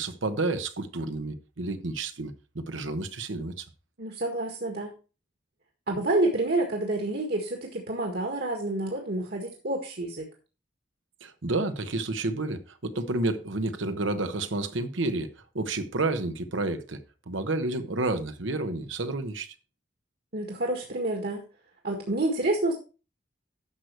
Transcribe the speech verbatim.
совпадает с культурными или этническими, напряженность усиливается. Ну, согласна, да. А бывали ли примеры, когда религия все-таки помогала разным народам находить общий язык? Да, такие случаи были. Вот, например, в некоторых городах Османской империи общие праздники и проекты помогали людям разных верований сотрудничать. Ну, это хороший пример, да. А вот мне интересно